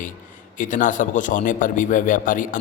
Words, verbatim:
इतना सब कुछ होने पर भी वह व्यापारी